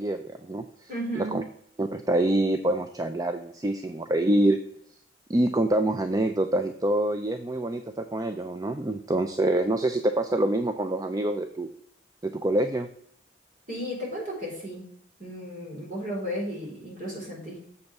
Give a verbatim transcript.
digamos, ¿no? Uh-huh. La comunidad siempre está ahí, podemos charlar muchísimo, reír, y contamos anécdotas y todo, y es muy bonito estar con ellos, ¿no? Entonces, no sé si te pasa lo mismo con los amigos de tu, de tu colegio. Sí, te cuento que sí. Mm, vos los ves y incluso sentís